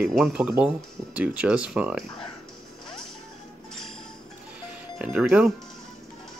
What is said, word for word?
One Pokeball will do just fine. And there we go.